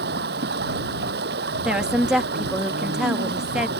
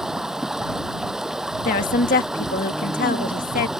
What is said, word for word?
There are some deaf people who can tell what he said.